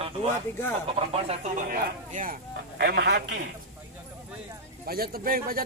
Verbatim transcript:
dua, tiga. Untuk perempuan satu bang ya. Ya. M Haki. Panjat tebing, panjat